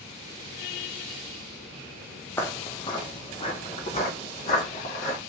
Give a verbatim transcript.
(no speech)